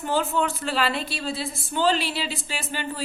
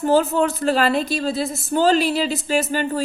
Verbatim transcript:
small force लगाने की वजह से स्मॉल लीनियर डिस्प्लेसमेंट हुई